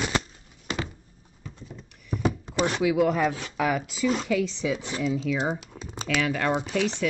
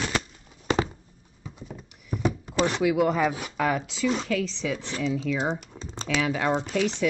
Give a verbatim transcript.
Of course, we will have uh, two case hits in here, and our case hit